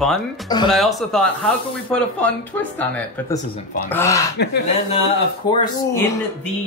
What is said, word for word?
fun, but I also thought, how can we put a fun twist on it? But this isn't fun. And then, uh, of course, Ooh. in the